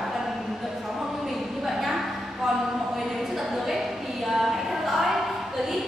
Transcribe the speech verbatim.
cần đợi phóng như mình như vậy nhá. Còn mọi người nếu chưa tập được ấy thì uh, hãy theo dõi clip